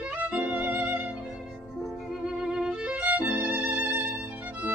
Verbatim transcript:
(no speech)